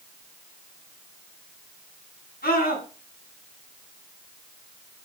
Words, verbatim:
(no speech)